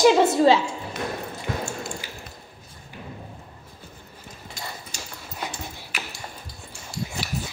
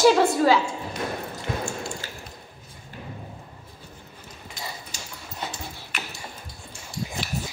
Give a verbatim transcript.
Şey basıyor.